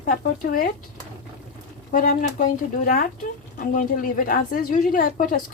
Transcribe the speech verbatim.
pepper to it, but I'm not going to do that. I'm going to leave it as is. Usually I put a